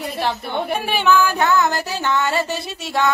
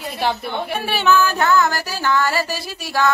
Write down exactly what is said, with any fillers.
किताब देवो केंद्रे माध्यावते नारते शितिगा